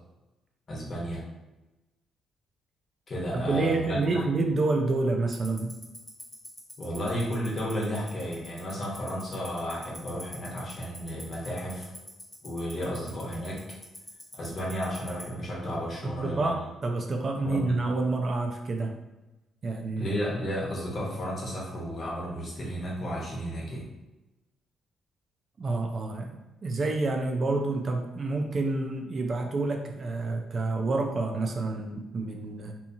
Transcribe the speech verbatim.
اسبانيا كده. طب آه ليه ليه ليه الدول دول مثلا؟ والله كل دولة ليها حكاية، يعني مثلا فرنسا أحب أروح هناك عشان المتاحف وليا أصدقاء هناك. أسبانيا عشان أنا بحب أشجع برشلونة لما أصدقاء؟ طب أصدقاء مين؟ أنا أول مرة أعرف كده يعني. ليا ليا أصدقاء في فرنسا سافروا وعملوا ماجستير هناك وعايشين هناك يعني. آه آه زي يعني برضو أنت ممكن يبعتوا لك آه كورقة مثلا من